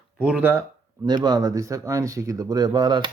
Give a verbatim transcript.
Burada ne bağladıysak aynı şekilde buraya bağlarsak